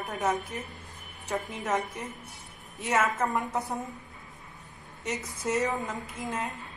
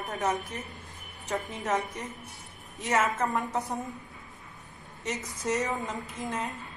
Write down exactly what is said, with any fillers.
डाल के, चटनी डाल के। ये आपका मनपसंद एक सेव नमकीन है,